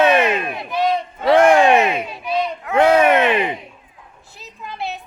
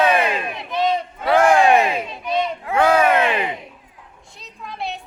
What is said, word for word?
Roy! Roy! Roy! She promised